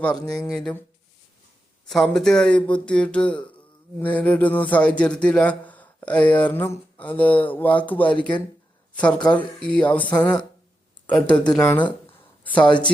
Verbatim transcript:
പറഞ്ഞെങ്കിലും സാമ്പത്തികമായി ബുദ്ധിമുട്ട് നേരിടുന്ന സാഹചര്യത്തിൽ കാരണം അത് വാക്ക് പാലിക്കാൻ സർക്കാർ ഈ അവസാന ഘട്ടത്തിലാണ് സാധിച്ചു.